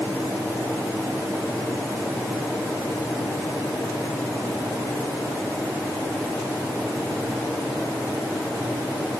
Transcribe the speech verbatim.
(no speech)